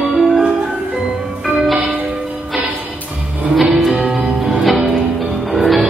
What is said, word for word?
(no speech)